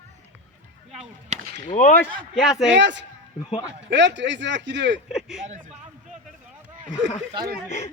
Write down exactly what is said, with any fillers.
Osh কে আছে এ এই যে কি রে